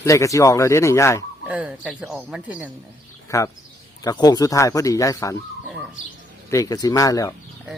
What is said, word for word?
เลขก็สิออกเลยเด้นี่ยายเออแต่จะออกวันที่หนึ่งครับกับโค้งสุดท้ายพอดียายฝันเออเลขก็สิมาแล้ว